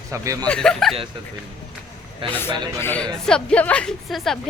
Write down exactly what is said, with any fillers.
सभ्य माणसं किती असतात त्यांना पहिले बनवलं सभ्य माणसं सभ्य